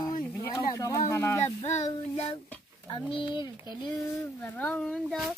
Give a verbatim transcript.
ولا بولو أمير كلوب روندو